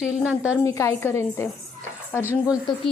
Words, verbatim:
नंतर मी काय करेन ते. अर्जुन बोलतो की